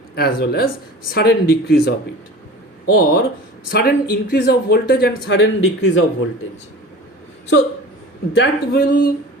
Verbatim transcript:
as well as sudden decrease of it, or sudden increase of voltage and sudden decrease of voltage. So that will